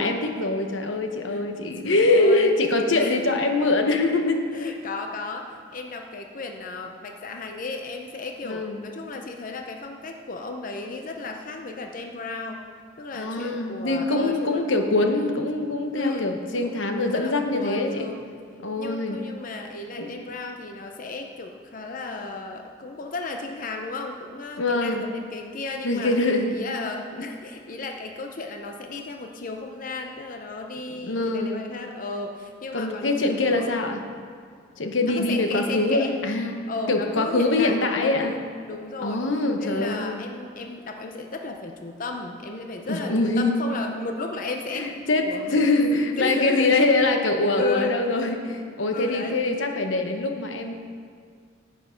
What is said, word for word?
Em thích rồi, trời ơi chị ơi, chị chị có chuyện gì cho em mượn. Có có, em đọc cái quyển uh, Bạch Dạ Hành ấy, em sẽ kiểu vâng. nói chung là chị thấy là cái phong cách của ông đấy rất là khác với cả Dan Brown, tức là à, chuyện của thì cũng cũng kiểu cuốn cũng cũng theo ừ. kiểu trinh thám rồi dẫn dắt như thế chị. Ôi. Nhưng nhưng mà ý là Dan Brown thì nó sẽ kiểu khá là cũng cũng rất là trinh thám đúng không, cũng cái này cũng đến cái kia, nhưng mà ý là ý là cái câu chuyện là nó sẽ đi theo một chiều không gian, tức là nó đi từ cái này khác. Ờ nhưng mà cái chuyện kia là sao ạ? Chuyện kia đi đi về quá khứ à, ờ, kiểu quá khứ với hiện tại ấy ạ. Đúng rồi. Oh, nên là em em đọc em sẽ rất là phải chú tâm, em sẽ phải rất là chú tâm, không là một lúc là em sẽ chết. Đây cái gì đây là kiểu ủa ủa đâu rồi. Ôi thế thì thế thì chắc phải để đến lúc mà em